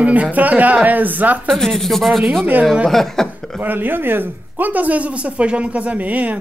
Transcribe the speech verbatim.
Metralhar, é exatamente, porque o barulhinho é o mesmo, né? O barulhinho é o mesmo. Quantas vezes você foi já num casamento,